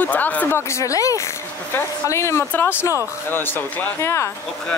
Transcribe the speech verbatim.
De achterbak is weer leeg. Perfect. Alleen een matras nog. En dan is het alweer klaar. Ja. Opgeruimd.